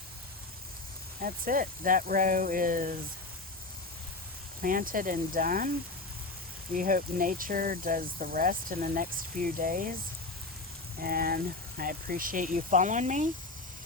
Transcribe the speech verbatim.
That's it. That row is planted and done. We hope nature does the rest in the next few days. And I appreciate you following me.